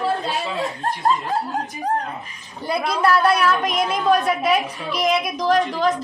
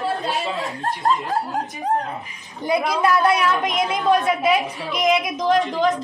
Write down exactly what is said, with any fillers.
लेकिन दादा यहाँ पे ये नहीं बोल सकते कि एक दो दोस्त